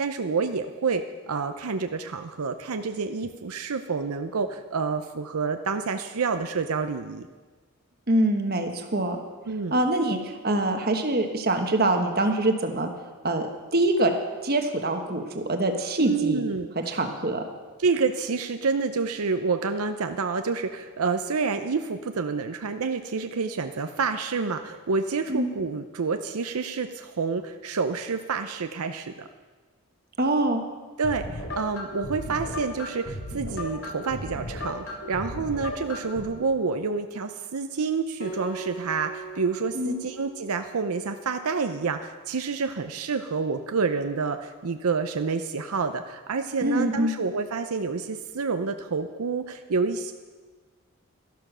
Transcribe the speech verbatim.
但是我也会呃看这个场合，看这件衣服是否能够呃符合当下需要的社交礼仪。嗯，没错。嗯。啊，那你呃还是想知道你当时是怎么呃第一个接触到古着的契机嗯。和场合？这个其实真的就是我刚刚讲到啊，就是呃，虽然衣服不怎么能穿，但是其实可以选择发饰嘛。我接触嗯。古着其实是从首饰、发饰开始的。哦。对，嗯，我会发现就是自己头发比较长，然后呢，这个时候如果我用一条丝巾去装饰它，比如说丝嗯。巾系在后面像发带一样，其实是很适合我个人的一个审美喜好的。而且呢，当时我嗯嗯。会发现有一些丝绒的头箍，有一些